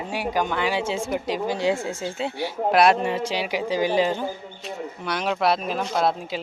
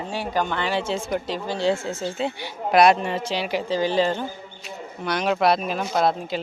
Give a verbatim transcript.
అన్నీ ఇంకా మా ఆయన చేసుకొని టిఫిన్ చేసేసి అయితే ప్రార్థన చేయడానికైతే వెళ్ళారు. మనం కూడా ప్రార్థనకి వెళ్ళాం. ప్రార్థనకి వెళ్ళి